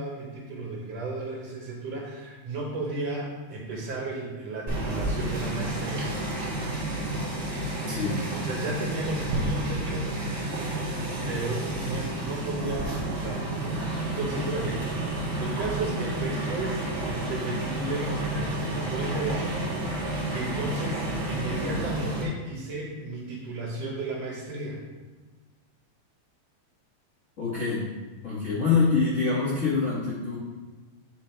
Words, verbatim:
mi título del grado de la licenciatura, no podía empezar el, la titulación de la maestría. Sí. O sea, ya teníamos pero no, no podíamos empezar. Entonces, bueno, el caso es que después se decidió, entonces inmediatamente hice mi titulación de la maestría. Ok, ok, bueno, y digamos que durante tu